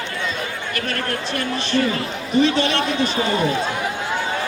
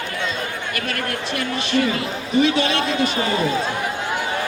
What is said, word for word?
এবারে দেখছি আমরা দুই দলেই কিন্তু শুরু হয়েছে।